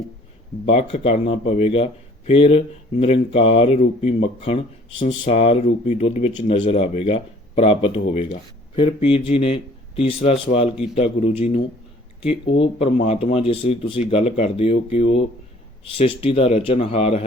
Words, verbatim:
ਵੱਖ ਕਰਨਾ ਪਵੇਗਾ। ਫਿਰ ਨਿਰੰਕਾਰ ਰੂਪੀ ਮੱਖਣ ਸੰਸਾਰ ਰੂਪੀ ਦੁੱਧ ਵਿੱਚ ਨਜ਼ਰ ਆਵੇਗਾ, ਪ੍ਰਾਪਤ ਹੋਵੇਗਾ। ਫਿਰ ਪੀਰ ਜੀ ਨੇ ਤੀਸਰਾ ਸਵਾਲ ਕੀਤਾ ਗੁਰੂ ਜੀ ਨੂੰ ਕਿ ਉਹ ਪਰਮਾਤਮਾ ਜਿਸ ਦੀ ਤੁਸੀਂ ਗੱਲ ਕਰਦੇ ਹੋ ਕਿ ਉਹ ਸ੍ਰਿਸ਼ਟੀ ਦਾ ਰਚਨਹਾਰ ਹੈ,